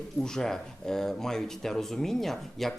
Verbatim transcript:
вже мають те розуміння, як